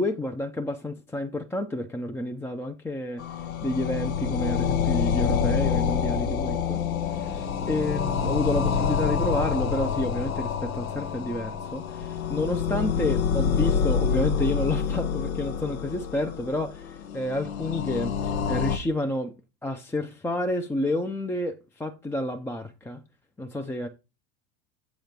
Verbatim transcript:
Wake guarda anche abbastanza importante perché hanno organizzato anche degli eventi come ad esempio gli europei o i mondiali di Wake. E ho avuto la possibilità di provarlo, però sì, ovviamente rispetto al surf è diverso. Nonostante ho visto, ovviamente io non l'ho fatto perché non sono così esperto, però eh, alcuni che eh, riuscivano a surfare sulle onde fatte dalla barca. Non so se